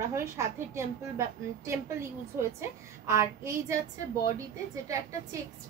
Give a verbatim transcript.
হয়, সাথে temple temple use হয়েছে। আর এই যাচ্ছে বডিতে, যেটা একটা চেক